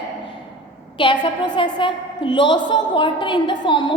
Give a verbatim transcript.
कैसा प्रोसेस है? Loss of water in the form of